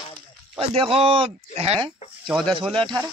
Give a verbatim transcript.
देखो है चौदह सोलह अठारह